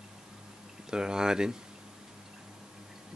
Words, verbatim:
They're hiding.